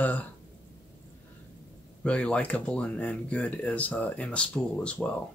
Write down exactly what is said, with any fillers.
Uh, really likable and, and good as uh, Emma Spool as well.